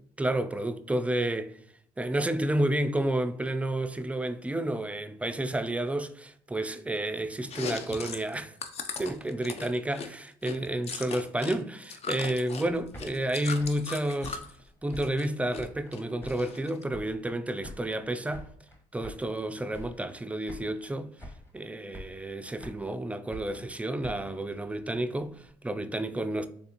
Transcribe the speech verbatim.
Claro, producto de... eh, no se entiende muy bien cómo en pleno siglo veintiuno, en países aliados, pues eh, existe una colonia británica en, en suelo español. Eh, bueno, eh, hay muchos puntos de vista al respecto, muy controvertidos, pero evidentemente la historia pesa. Todo esto se remonta al siglo dieciocho. Eh, se firmó un acuerdo de cesión al gobierno británico. Los británicos no